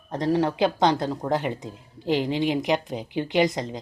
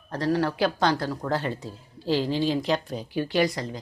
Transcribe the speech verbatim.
ಅದನ್ನು ನಾವು ಕೆಪ್ಪ ಅಂತಲೂ ಕೂಡ ಹೇಳ್ತೀವಿ. ಏ ನಿನಗೇನು ಕೆಪ್ಪೆ ಕಿವಿ ಕೇಳಿಸಲ್ವೇ